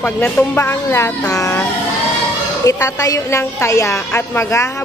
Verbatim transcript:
Pag natumba ang lata, itatayo ng taya at maghahab